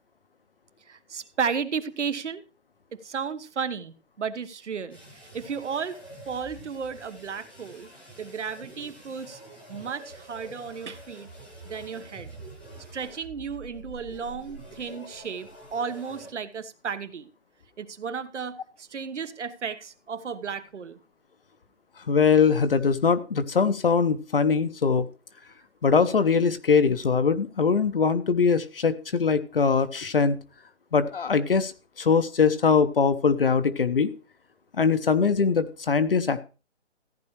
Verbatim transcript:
Spaghettification? It sounds funny, but it's real. If you all fall toward a black hole, the gravity pulls much harder on your feet than your head, stretching you into a long, thin shape, almost like a spaghetti. It's one of the strangest effects of a black hole. Well, that does not that sounds sound funny. So, but also really scary. So I wouldn't I wouldn't want to be a structure like uh, strength, but I guess it shows just how powerful gravity can be, and it's amazing that scientists